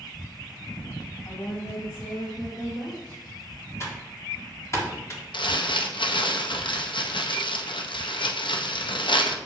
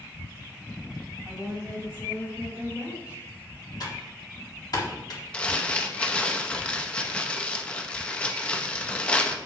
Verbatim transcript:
Agora vai descer, ela vai dar mais.